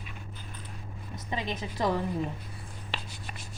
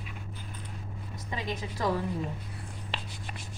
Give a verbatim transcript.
मस्त पैकी असं चोळून घेऊ.